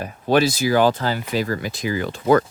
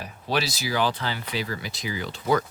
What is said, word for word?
What is your all-time favorite material to work?